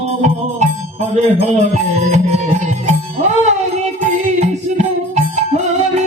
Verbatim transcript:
Hare Hare